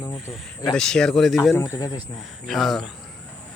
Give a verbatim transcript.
এটা শেয়ার করে দিবেন। হ্যাঁ